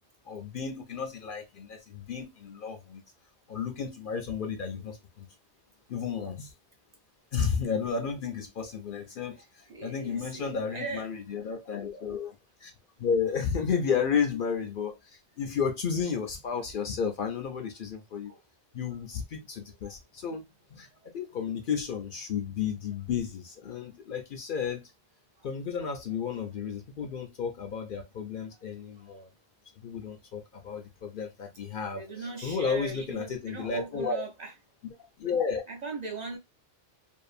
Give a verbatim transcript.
or being, okay, not say liking, let's say being in love with or looking to marry somebody that you've not spoken to even once. Yeah, I don't, I don't think it's possible. Except I think you You mentioned see, arranged eh, marriage the other time, so yeah, maybe arranged marriage. But if you're choosing your spouse yourself, I know nobody's choosing for you. You will speak to the person. So I think communication should be the basis. And like you said, communication has to be one of the reasons people don't talk about their problems anymore. So people don't talk about the problems that they they have. do not So people are share always looking at it. it They in the don't light, oh, open I- up. Ah, yeah, I can't. They want.